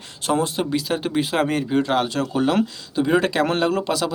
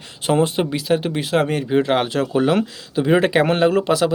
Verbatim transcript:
সমস্ত বিস্তারিত বিষয় আমি এই ভিডিওটা আলোচনা করলাম। তো ভিডিওটা কেমন লাগলো পাশাপাশি